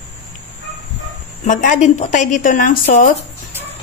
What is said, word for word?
Mag-add din po tayo dito ng salt.